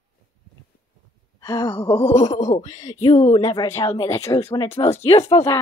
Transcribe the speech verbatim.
Oh, you never tell me the truth when it's most useful time.